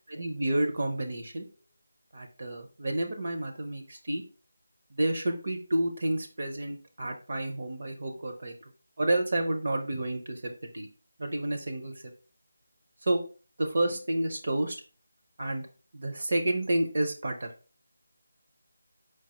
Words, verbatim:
very weird combination that uh, whenever my mother makes tea, there should be two things present at my home by hook or by crook, or else I would not be going to sip the tea, not even a single sip. So, the first thing is toast, and the second thing is butter.